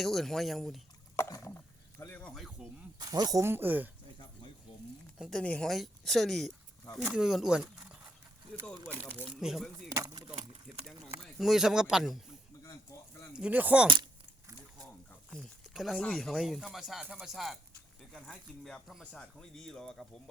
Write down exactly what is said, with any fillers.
เขาเอื่นหอยยังบุนี่เขาเรียกว่าหอยขมหอยขมเออใช่ครับหอยขมอันตัวนี้หอยเชอรี่นี่ตัวอ้วนๆนี่ตัวอ้วนครับผมนี่ครับผมต้องเห็ดยังมากไม่มือทำกระปั่นอยู่ในคลองกำลังลุยหอยอยู่ธรรมชาติธรรมชาติเป็นการหากินแบบธรรมชาติของดีหรอครับผม